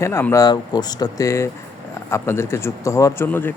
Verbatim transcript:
আমরা কোর্সটাতে আপনাদেরকে যুক্ত হওয়ার জন্য যে